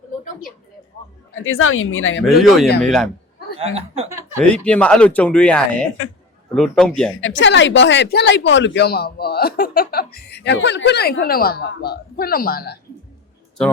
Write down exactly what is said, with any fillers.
ဘယ်လိုတုံ့ပြန်လဲပေါ့အတိဆောက်ရင်မေးနိုင်မယ်မေးလို့ရင်မေးလိုက်မေးပြင်မှာအဲ့လိုကြုံတွေ့ရရင်ဘယ်လိုတုံ့ပြန်ဖြတ်လိုက်ပေါ့ဟဲ့ဖြတ်လိုက်ပေါ့လို့ပြောမှာပေါ့ခွန်းခွန်းလို့ခွန်းလို့မှာပေါ့ခွန်းလို့မှာလား